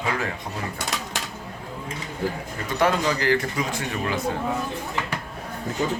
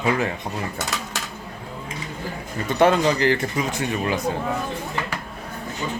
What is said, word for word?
별로예요. 가보니까. 또 다른 가게에 이렇게 불 붙이는 줄 몰랐어요.